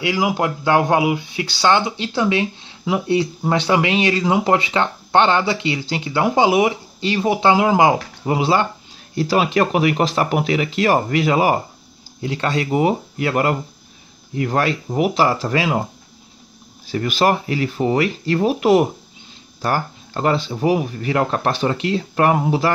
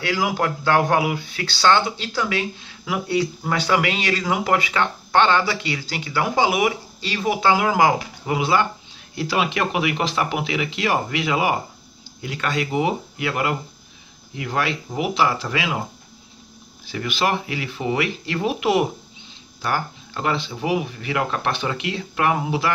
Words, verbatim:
ele não pode dar o valor fixado e também, não, e, mas também ele não pode ficar parado aqui, ele tem que dar um valor e voltar normal. Vamos lá? Então aqui, ó, quando eu encostar a ponteira aqui, ó, veja lá, ó, ele carregou e agora e vai voltar, tá vendo, ó? Você viu só? Ele foi e voltou, tá? Agora eu vou virar o capacitor aqui para mudar